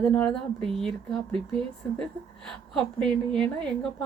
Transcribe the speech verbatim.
அதனால தான் அப்படி இருக்குது, அப்படி பேசுது அப்படின்னு. ஏன்னா எங்கள்